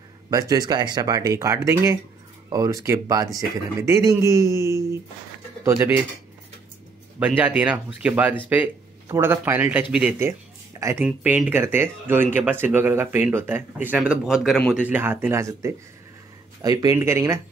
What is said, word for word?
बस जो इसका एक्स्ट्रा पार्ट है काट देंगे और उसके बाद इसे फिर हमें दे देंगे। तो जब ये बन जाती है ना उसके बाद इस पर थोड़ा सा फाइनल टच भी देते हैं, आई थिंक पेंट करते हैं, जो इनके पास सिल्वर कलर का पेंट होता है। इस टाइम पे तो बहुत गर्म होती है इसलिए हाथ नहीं ला सकते। अभी पेंट करेंगे ना